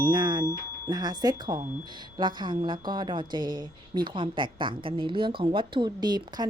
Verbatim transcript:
งานนะคะเซตของระฆังแล้วก็ดอเจมีความแตกต่างกันในเรื่องของวัตถุดิบข